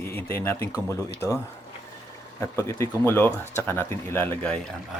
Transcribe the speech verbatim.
Iintayin natin kumulo ito. At pag ito'y kumulo, tsaka natin ilalagay ang